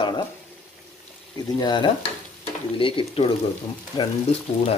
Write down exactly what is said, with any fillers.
ആണ് ഇത് ഞാൻ ഇതിലേക്ക് ഇട്ട് കൊടുക്കും. രണ്ട് സ്പൂണാണ്